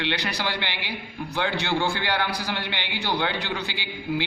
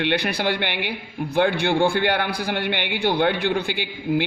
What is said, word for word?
Relation समझ में आएंगे, वर्ल्ड ज्योग्राफी भी आराम से समझ में आएगी। जो वर्ल्ड ज्योग्राफी के